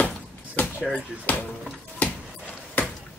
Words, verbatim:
Some charges going on.